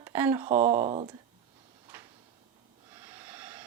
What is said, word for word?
and hold.